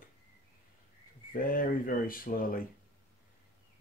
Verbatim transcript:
Very, very slowly